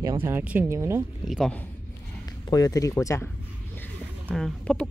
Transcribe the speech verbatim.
영상을 킨 이유는 이거 보여드리고자 아, 퍼프